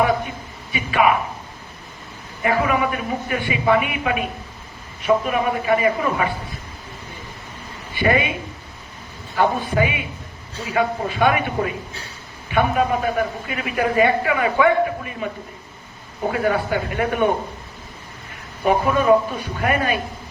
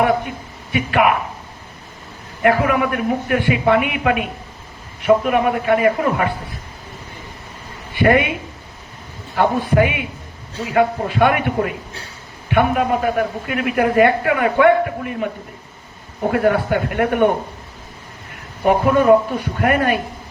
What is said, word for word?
চিৎকার, এখন আমাদের মুক্তের সেই পানি পানি শব্দটা আমাদের কানে এখনো ভাসতেছে। সেই আবু সাঈদ দুই হাত প্রসারিত করে ঠান্ডা মাথায় তার বুকের ভিতরে যে একটা নয় কয়েকটা গুলির মাধ্যমে ওকে যে রাস্তায় ফেলে দিল, তখনও রক্ত শুকায় নাই।